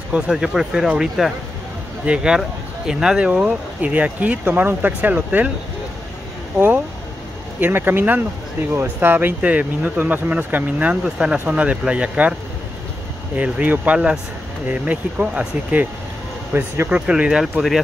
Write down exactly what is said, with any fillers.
cosas. Yo prefiero ahorita llegar en A D O y de aquí tomar un taxi al hotel o irme caminando. Digo, está a veinte minutos más o menos caminando, está en la zona de Playacar, el río Palas, eh, México, así que pues yo creo que lo ideal podría